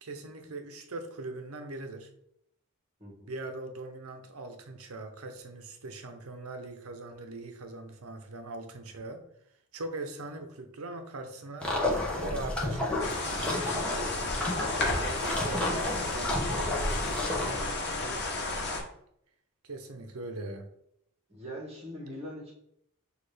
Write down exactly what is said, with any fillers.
kesinlikle üç dört kulübünden biridir. Hı. Bir ara o dominant altın çağı, kaç sene üst üste Şampiyonlar Ligi kazandı, ligi kazandı falan filan, altın çağı. Çok efsane bir kulüptür ama karşısına kesinlikle öyle. Yani şimdi Milan için